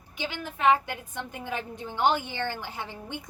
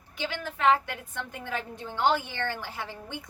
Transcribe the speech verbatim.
given the fact that it's something that I've been doing all year and having weekly